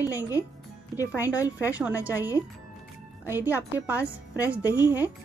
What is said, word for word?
लेंगे। Refined oil fresh होना चाहिए। यदि आपके पास फ्रेश दही है